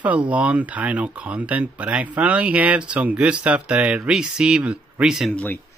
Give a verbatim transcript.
A long time of content, but I finally have some good stuff that I received recently.